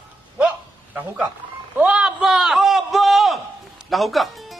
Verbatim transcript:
Oh, nahukah? Oh, Abah! Oh, Abah! Nahukah?